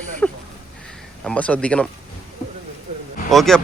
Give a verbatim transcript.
നമ്മൾ ശ്രദ്ധിക്കണം. ഓക്കെ.